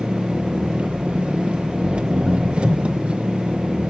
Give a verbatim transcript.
(no speech)